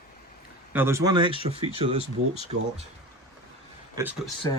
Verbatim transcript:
Now there's one extra feature this boat's got. It's got